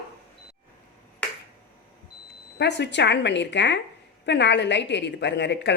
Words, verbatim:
இப்போ சுவிட்ச் ஆன் பண்ணியிருக்கேன். இப்போ நாலு லைட் எரியுது பாருங்கள், ரெட் கலர்.